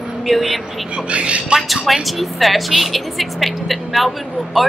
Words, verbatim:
million people. By twenty thirty, it is expected that Melbourne will